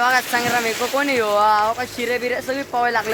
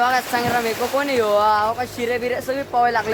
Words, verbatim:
बघा संग्राम हे कोणी हो का शिरे बिरे सगळी पवायला लागले.